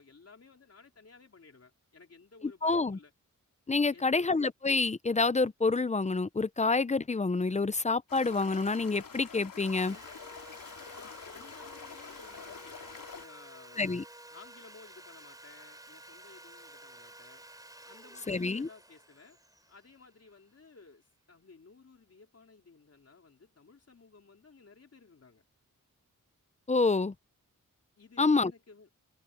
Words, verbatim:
எல்லாமே வந்து நானே தனியாவே பண்ணிடுவேன். எனக்கு எந்த ஒரு இப்போ பயமும் இல்ல. நீங்க என் கடைகள்ல போய் ஏதாவது ஒரு பொருள் வாங்கணும். ஒரு காய்கறி வாங்கணும். இல்ல ஒரு சாப்பாடு வாங்கணும்னா, நீங்க எப்படி கேட்பீங்க? சரி, ஆ ஆங்கிலமோ இது பண்ண மாட்டேன். என் சொந்த இதுவும் இது பண்ண மாட்டேன். அந்த மாதிரி சரி. தான் பேசுவேன். அதே மாதிரி வந்து ஸ் அங்க இன்னொரு ஒரு வியப்பான இது என்னன்னா வந்து, தமிழ் சமூகம் வந்து அங்க நெறைய பேர் இருந்தாங்க. ஓ! இது வந்து ஆமா. எனக்கு